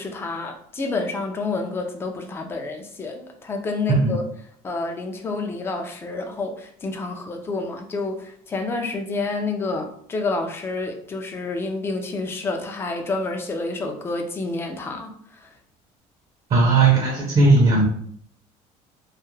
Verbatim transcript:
是他基本上中文歌词都不是他本人写的，他跟那个呃林秋离老师然后经常合作嘛。就前段时间那个这个老师就是因病去世了，他还专门写了一首歌纪念他。啊，原来是这样。